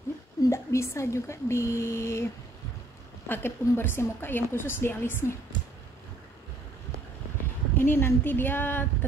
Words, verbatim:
Nggak bisa juga dipakai pembersih muka yang khusus di alisnya. Ini nanti dia